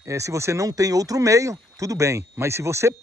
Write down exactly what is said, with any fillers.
É, se você não tem outro meio, tudo bem. Mas se você